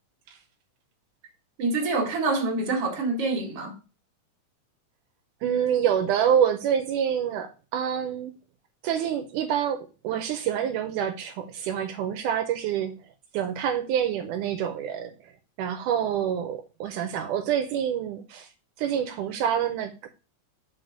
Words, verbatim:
你最近有看到什么比较好看的电影吗？嗯，有的。我最近，嗯，最近一般我是喜欢那种比较重，喜欢重刷，就是喜欢看电影的那种人。然后我想想，我最近最近重刷了那个。